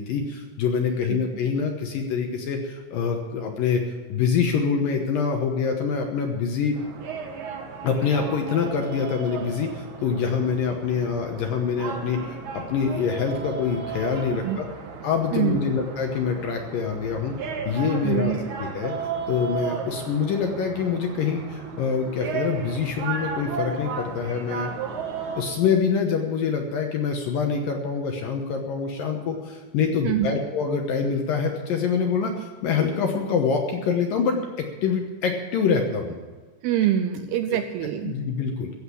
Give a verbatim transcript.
थी, जो मैंने कहीं न कहीं ना किसी तरीके से अ, अपने बिज़ी शेड्यूल में इतना हो गया था, मैं अपना बिज़ी अपने आप को इतना कर दिया था मैंने बिज़ी, तो यहाँ मैंने अपने अ, जहाँ मैंने अपनी अपनी ये हेल्थ का कोई ख़्याल नहीं रखा। अब जब हुँ, मुझे लगता है कि मैं ट्रैक पे आ गया हूँ, ये मेरा हुँ, सही है, तो मैं उस मुझे लगता है कि मुझे कहीं अ, क्या कहते हैं ना बिज़ी शेड्यूल में कोई फ़र्क नहीं पड़ता है। मैं उसमें भी ना जब मुझे लगता है कि मैं सुबह नहीं कर पाऊँगा, शाम कर पाऊँगा, शाम को नहीं तो हुँ, दोपहर को अगर टाइम मिलता है, तो जैसे मैंने बोला, मैं हल्का-फुल्का वॉक ही कर लेता हूँ, बट एक्टिवि एक्टिव रहता हूँ। हुँ, एग्ज़ैक्टली। जी, बिल्कुल।